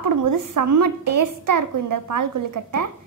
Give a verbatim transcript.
சாப்பிடும்போது செம்ம டேஸ்ட்டாக இருக்கும் இந்த பால் கொழுக்கட்டை.